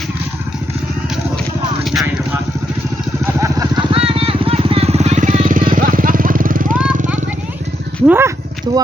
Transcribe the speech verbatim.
มันใหญ่หรือวะว้าตัว